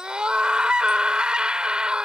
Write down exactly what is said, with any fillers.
(no speech)